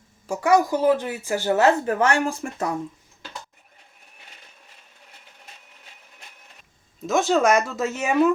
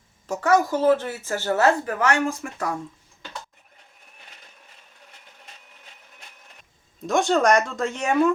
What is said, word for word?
Поки охолоджується желе, збиваємо сметану. До желе додаємо